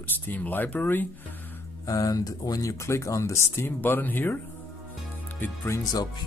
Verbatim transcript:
Steam library, and when you click on the Steam button here, it brings up